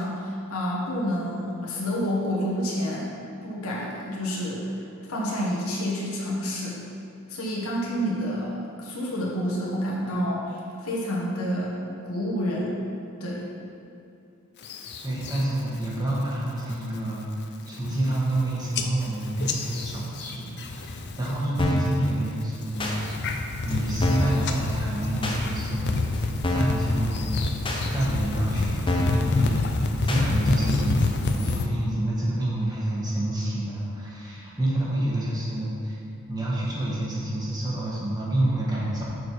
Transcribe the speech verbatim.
啊、呃，不能使得我裹足不前，不敢就是放下一切去尝试。所以刚听你的叔叔的故事，我感到非常的鼓舞人。对，所以但是也不要把它这个成绩当中的一次后面的一次小事，然后说这个就是你现在在看的就是看这个就是让你要去这个就是你的这个命运还是很神奇的。你可能会觉得就是你要去做一些事情是受到了什么命运的感召。